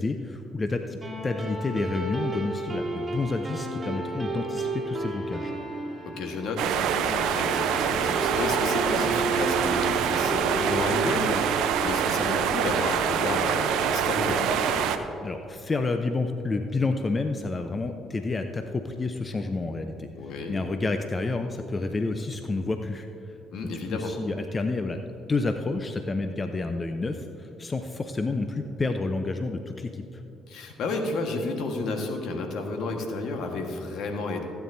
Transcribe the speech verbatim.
ou l'adaptabilité des réunions donnent aussi là, de bons indices qui permettront d'anticiper tous ces blocages. Ok, je note. Est-ce que c'est plus efficace qu'un outil physique pour un groupe ou nécessairement pour Alors, faire le bilan, le bilan toi-même, ça va vraiment t'aider à t'approprier ce changement en réalité. Mais un Oui, regard extérieur, hein, ça peut révéler aussi ce qu'on ne voit plus. hmm, Donc tu peux évidemment. aussi alterner voilà, deux approches, ça permet de garder un œil neuf sans forcément non plus perdre l'engagement de toute l'équipe. Bah ouais, tu vois, j'ai vu dans une asso qu'un intervenant extérieur avait vraiment aidé.